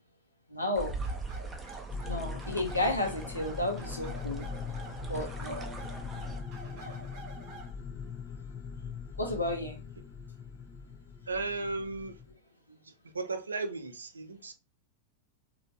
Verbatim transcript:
No, no. If a guy has a tail, that would be so cool. But no. What about you? Um, butterfly wings. It looks